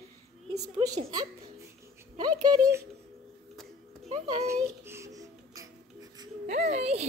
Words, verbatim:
He's pushing up. Hi, Cody. Hi. Hi.